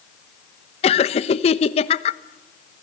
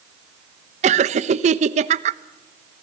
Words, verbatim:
Okay.